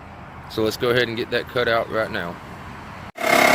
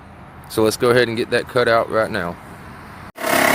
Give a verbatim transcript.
So let's go ahead and get that cut out right now.